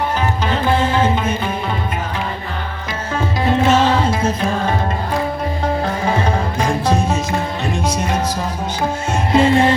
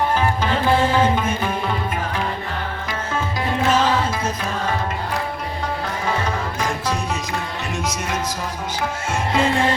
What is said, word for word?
እንዳልተፋ